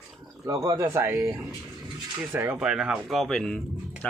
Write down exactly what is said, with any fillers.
เราก็จะใส่ที่ใส่เข้าไปนะครับก็เป็น